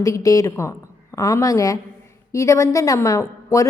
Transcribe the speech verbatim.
வந்துக்கிட்டே இருக்கும். ஆமாங்க, இதை வந்து நம்ம ஒரு